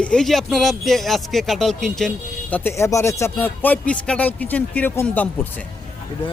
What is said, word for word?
এই যে আপনারা যে আজকে কাঁঠাল কিনছেন তাতে এভারেজ আপনারা কয় পিস কাঁঠাল কিনছেন, কিরকম দাম পড়ছে? এটা